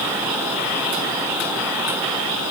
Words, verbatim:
(no speech)